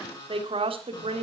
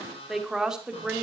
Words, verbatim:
They crossed the Green